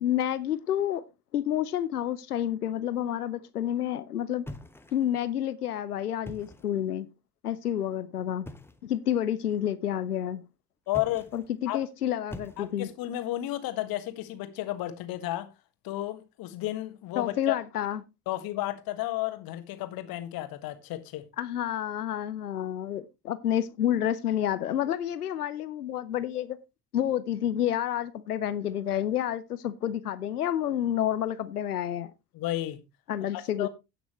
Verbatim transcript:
Maggi तो emotion था उस टाइम पे, मतलब हमारा बचपने में, मतलब कि मैगी लेके आया भाई आज ये स्कूल में, ऐसे ही हुआ करता था कि कितनी बड़ी चीज लेके आ गया है। और और कितनी आप टेस्टी लगा करती आपके थी। स्कूल में वो नहीं होता था, जैसे किसी बच्चे का बर्थडे था तो उस दिन वो टॉफी बच्चा बाटा। टॉफी बांटता था और घर के कपड़े पहन के आता था अच्छे अच्छे। हाँ हाँ हाँ। अपने स्कूल ड्रेस में नहीं आता, मतलब ये भी हमारे लिए वो बहुत बड़ी एक वो होती थी कि यार आज कपड़े पहन के नहीं जाएंगे, आज तो सबको दिखा देंगे हम नॉर्मल कपड़े में आए हैं, वही। अलग आज से तो कुछ।